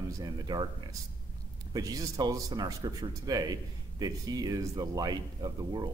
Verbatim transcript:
in the darkness. But Jesus tells us in our scripture today that he is the light of the world.